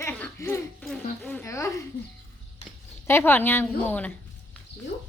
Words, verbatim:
ใช้ผ่อนงานกูโมนะ